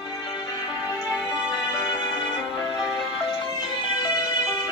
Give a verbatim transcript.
(no speech)